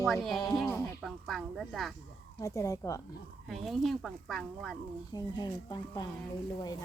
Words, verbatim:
วันนี้แห้งให้ปังๆเด้อจ้ะว่าจะได้ก็ให้แห้งๆปังๆวันนี้แห้งๆปังๆรวยๆ